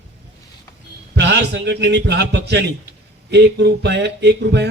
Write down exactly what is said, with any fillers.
प्रहार संघटनेने प्रहार पक्षाने एक रुपया एक रुपया